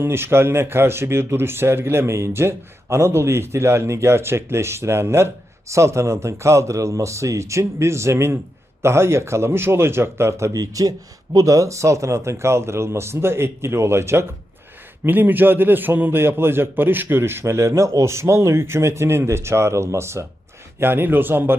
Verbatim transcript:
işgaline karşı bir duruş sergilemeyince Anadolu ihtilalini gerçekleştirenler saltanatın kaldırılması için bir zemin daha yakalamış olacaklar tabii ki. Bu da saltanatın kaldırılmasında etkili olacak. Milli mücadele sonunda yapılacak barış görüşmelerine Osmanlı hükümetinin de çağrılması. Yani Lozan Barış